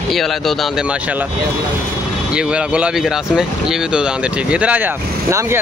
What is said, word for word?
ये वाला दो दांत है माशाल्लाह। ये वाला गुलाबी ग्रास में ये भी दो दांत है। ठीक है, इधर आ जा। नाम क्या?